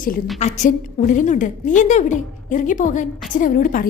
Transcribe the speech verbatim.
ചെല്ലുന്നു. അച്ഛൻ ഉണരുന്നുണ്ട്. നീ എന്താ ഇവിടെ? ഇറങ്ങി പോകാൻ അച്ഛൻ അവനോട് പറയും.